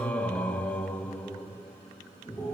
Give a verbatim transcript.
(no speech)